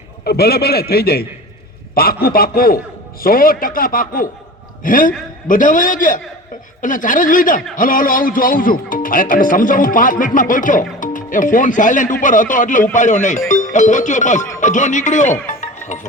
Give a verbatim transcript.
ભલે ભલે થઈ જાય. પાકું પાકું સો ટકા પાકું. હે બધા વયા ગયા અને ચારે જ લીધા? હાલો હાલો આવું છું આવું છું. અરે તમે સમજો હું પાંચ મિનિટમાં પહોંચ્યો. એ ફોન સાયલેન્ટ ઉપર હતો એટલે ઉપાડ્યો નહીં. એ પહોંચ્યો બસ જો નીકળ્યો.